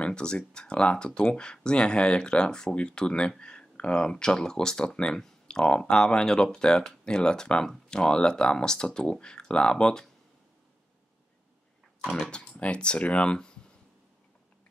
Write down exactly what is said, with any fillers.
mint az itt látható. Az ilyen helyekre fogjuk tudni uh, csatlakoztatni a állványadaptert, illetve a letámasztható lábat, amit egyszerűen